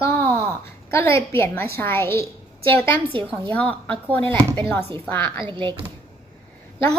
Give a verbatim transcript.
ก็ก็เลยเปลี่ยนมาใช้เจลแต้มสิวของยี่ห้อ Aqua นี่แหละเป็นหลอดสีฟ้าอันเล็กๆแล้ว